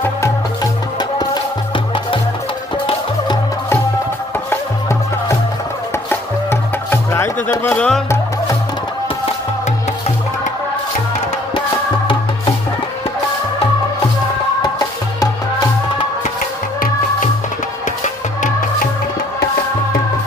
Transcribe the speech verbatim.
అయితే సరిపోదు.